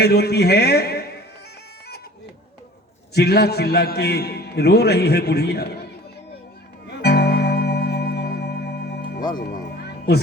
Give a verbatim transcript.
रोती है, चिल्ला चिल्ला के रो रही है बुढ़िया।